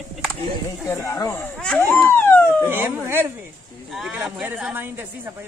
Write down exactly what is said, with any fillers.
Es que las mujeres son más indecisas.